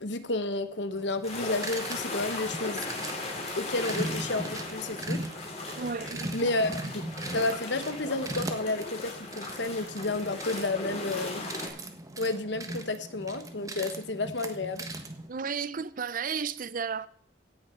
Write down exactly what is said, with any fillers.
vu qu'on qu'on devient un peu plus âgé et tout, c'est quand même des choses auxquelles on réfléchit un peu plus et tout. Ouais. Mais euh, ça m'a fait vachement plaisir de pouvoir parler avec quelqu'un qui comprenne et qui vient d'un peu de la même, euh, ouais, du même contexte que moi. Donc euh, c'était vachement agréable. Oui, écoute, pareil, je te dis alors.